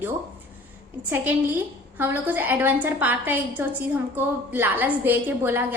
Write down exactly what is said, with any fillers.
secondly हम लोग को एडवेंचर पार्क का एक जो चीज हमको लालच दे के बोला गया